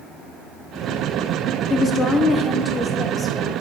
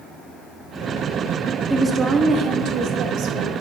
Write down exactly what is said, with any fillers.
He was drawing the hand to his lips when